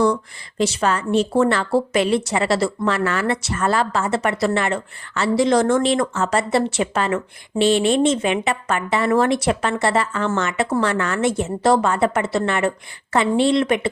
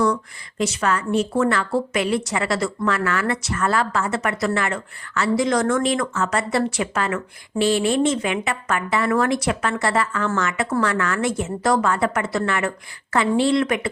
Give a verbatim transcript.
విశ్వ, నీకు నాకు పెళ్లి జరగదు. మా నాన్న చాలా బాధపడుతున్నాడు. అందులోనూ నేను అబద్ధం చెప్పాను. నేనే నీ వెంట పడ్డాను అని చెప్పాను కదా. ఆ మాటకు మా నాన్న ఎంతో బాధపడుతున్నాడు. కన్నీళ్లు పెట్టు